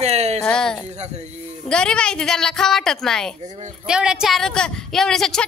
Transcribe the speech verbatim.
गरीब आहे ते, त्यांना खा वाटत नाही तेवढ्या चार एवढ्याशा